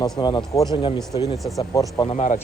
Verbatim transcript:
Основне надходження, місто Вінниця – це Porsche Panamera